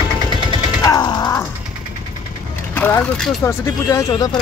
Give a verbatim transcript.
और आज दोस्तों सरस्वती पूजा है चौदह फरवरी